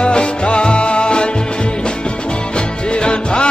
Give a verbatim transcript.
(no speech)